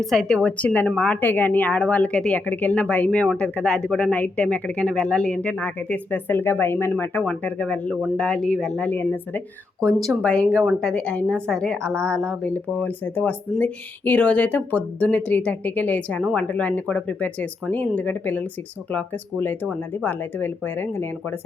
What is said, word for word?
అయితే వచ్చిందని మాటే కానీ ఆడవాళ్ళకైతే ఎక్కడికి వెళ్ళినా భయమే ఉంటుంది కదా. అది కూడా నైట్ టైం ఎక్కడికైనా వెళ్ళాలి అంటే నాకైతే స్పెషల్గా భయం అనమాట. ఒంటరిగా వెళ్ళ ఉండాలి వెళ్ళాలి అన్నా సరే కొంచెం భయంగా ఉంటుంది. అయినా సరే అలా అలా వెళ్ళిపోవాల్సి అయితే వస్తుంది. ఈరోజైతే పొద్దున్నే త్రీ థర్టీకే లేచాను. వంటలు అన్నీ కూడా ప్రిపేర్ చేసుకొని, ఎందుకంటే పిల్లలు సిక్స్ ఓ క్లాక్కి స్కూల్ అయితే ఉన్నది, వాళ్ళైతే వెళ్ళిపోయారు. ఇంకా నేను కూడా